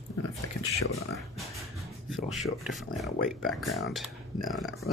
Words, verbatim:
I don't know if I can show it on a, if it'll show up differently on a white background. No, not really.